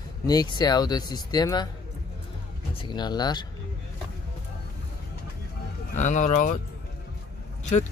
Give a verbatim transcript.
Nexia audio sistema. Signallar. Aniqrog'i